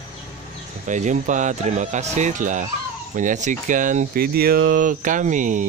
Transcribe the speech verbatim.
Sampai jumpa, terima kasih telah menyaksikan video kami.